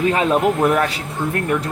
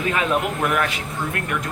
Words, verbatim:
really high level where they're actually proving they're doing